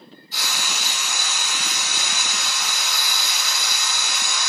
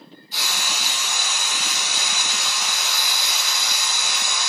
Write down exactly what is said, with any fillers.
(no speech)